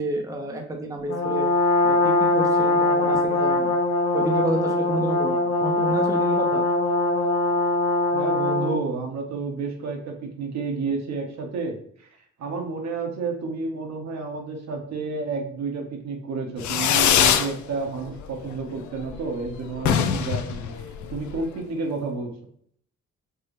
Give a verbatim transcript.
যে আ একটা দিন আমরা স্কুলে আ পিকনিক করছিলাম। তোমার মনে আছে কিনা জানি না। ওইদিনের কথা তো আসলে কোনদিনও ভুলি না। তোমার কি মনে আছে ওইদিনের কথা? হ্যাঁ বন্ধু, আমরা তো বেশ কয়েকটা পিকনিকে গিয়েছি একসাথে। আমার মনে আছে তুমি মনে হয় আমাদের সাথে এক দুইটা পিকনিক করেছো। তুমি বেশি একটা মানুষ পছন্দ করতে না, তো এর জন্য মনে হয় পিকনিকে আসোনি। তুমি কোন পিকনিকের কথা বলছো?